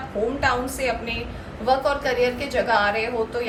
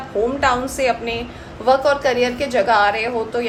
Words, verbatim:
home town से अपने work और करियर के जगह आ रहे हो तो